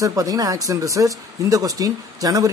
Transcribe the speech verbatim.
sir பாத்தீங்கன்னா action research இந்த question ஜனவரி